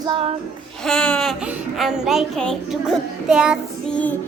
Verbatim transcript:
Blog. হ্যাঁ, আমরা এখানে একটু ঘুরতে আসছি।